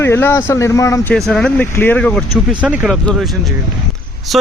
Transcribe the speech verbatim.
ఎలా అసలు నిర్మాణం చేశారనేది మీకు క్లియర్గా ఒకటి చూపిస్తాను, ఇక్కడ అబ్జర్వేషన్ చేయండి.